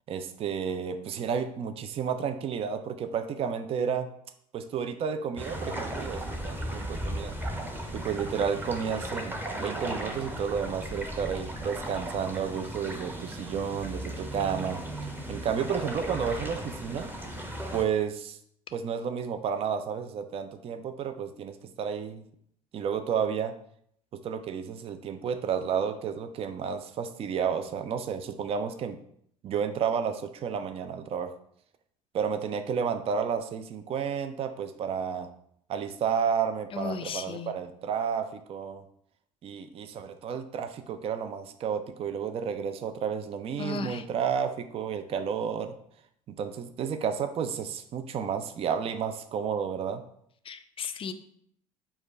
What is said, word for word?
este, pues sí era muchísima tranquilidad porque prácticamente era, pues tu horita de comida, porque pues ibas a tu tiempo de comida, y pues literal comías en veinte minutos y todo lo demás era estar ahí descansando a gusto desde tu sillón, desde tu cama. En cambio, por ejemplo, cuando vas a la oficina, pues, pues no es lo mismo para nada, ¿sabes? O sea, te dan tu tiempo, pero pues tienes que estar ahí. Y luego todavía, justo lo que dices, el tiempo de traslado, que es lo que más fastidiaba. O sea, no sé, supongamos que yo entraba a las ocho de la mañana al trabajo, pero me tenía que levantar a las seis cincuenta pues para alistarme, para Uy, prepararme para sí. el tráfico. Y, y sobre todo el tráfico, que era lo más caótico. Y luego de regreso otra vez lo mismo, el Ay, tráfico, el calor. Entonces, desde casa, pues es mucho más viable y más cómodo, ¿verdad? sí.